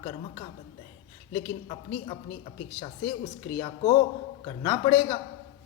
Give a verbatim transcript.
कर्म का बंध है, लेकिन अपनी अपनी अपेक्षा से उस क्रिया को करना पड़ेगा।